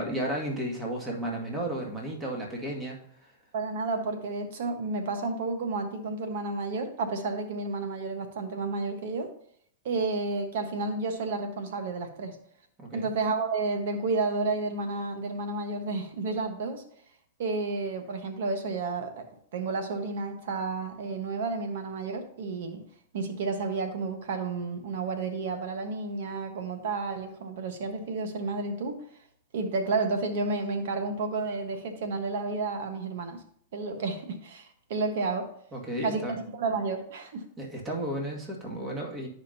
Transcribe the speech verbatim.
¿Y ahora alguien te dice a vos hermana menor o hermanita o la pequeña? Para nada, porque de hecho me pasa un poco como a ti con tu hermana mayor, a pesar de que mi hermana mayor es bastante más mayor que yo, eh, que al final yo soy la responsable de las tres. Ok. Entonces hago de, de cuidadora y de hermana, de hermana mayor de, de las dos. Eh, por ejemplo, eso ya tengo la sobrina esta eh, nueva de mi hermana mayor y ni siquiera sabía cómo buscar un- una guardería para la niña, como tal, y es como, pero si has decidido ser madre tú. Y te- claro, entonces yo me, me encargo un poco de, de gestionarle la vida a mis hermanas. Es lo que, es lo que hago. Ok, Así que así está, con la mayor. está muy bueno eso, está muy bueno. Y